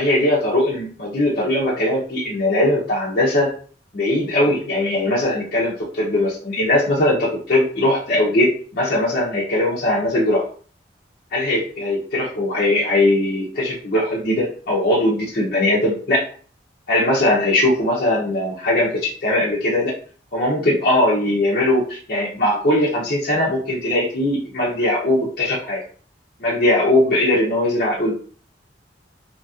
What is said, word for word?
هي دي يا طارق ما دي اللي طارق لما بكلمك فيه ان العلم بتاع هندسه بعيد قوي. يعني يعني مثلا هنتكلم في الطب مثلا، الناس مثلا انت في الطب رحت او جيت مثلا مثلا هيتكلموا مثلا عن الناس الجراحه، هل هي- هيقترحوا هي- هيكتشفوا جراحه جديده او عضو جديد في البني ادم؟ لا. هل مثلا هيشوفوا مثلا حاجه ما كانتش بتتعمل قبل كده؟ لا. هما ممكن اه يعملوا يعني مع كل خمسين سنه ممكن تلاقي فيه مجدي يعقوب اكتشف حاجه، مجدي يعقوب قدر ان هو يزرع